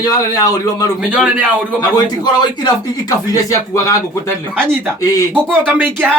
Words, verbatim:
Nyoale ni ao liwa maru. Nyoale ni ao liwa maru. Ati kora wiki na ikafire cia kuaga nguku tene. Anyita. Nguku kameikia